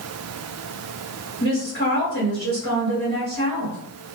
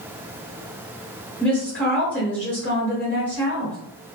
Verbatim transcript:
Missus Carlton has just gone to the next house.